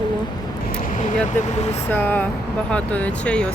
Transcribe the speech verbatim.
Я дивлюся багато речей.